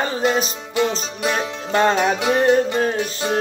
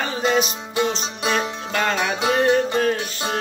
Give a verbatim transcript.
Alles, was nicht,